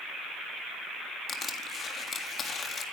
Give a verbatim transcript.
(no speech)